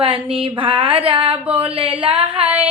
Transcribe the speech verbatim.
पानी भारा बोलेला है।